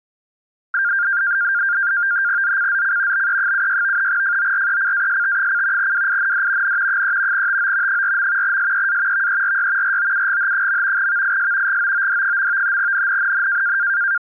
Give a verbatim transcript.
(no speech)